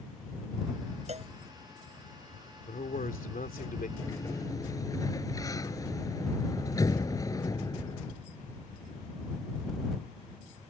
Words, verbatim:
Her words did not seem to make him happy.